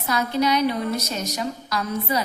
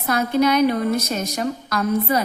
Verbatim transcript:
സാക്കിനായ നൂനിന് ശേഷം അംസ്